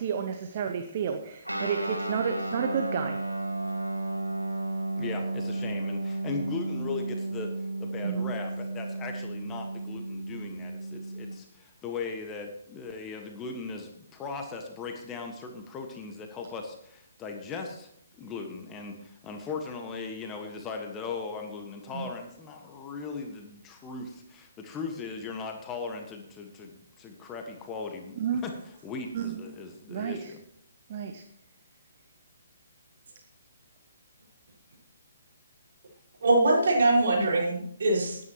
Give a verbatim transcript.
see or necessarily feel, but it's it's not a, it's not a good guide. Yeah, it's a shame, and and gluten really gets the the bad rap. That's actually not the gluten doing that. It's it's it's the way that uh, you know, the gluten is processed breaks down certain proteins that help us digest gluten. And unfortunately, you know, we've decided that, oh, I'm gluten intolerant. It's not really the truth. The truth is you're not tolerant to to to, to crappy quality mm-hmm. wheat is the, is the right. issue. Right. Well, one thing I'm wondering is,